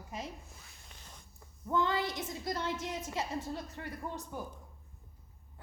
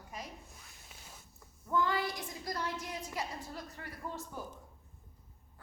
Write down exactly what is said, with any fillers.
Okay? Why is it a good idea to get them to look through the course book?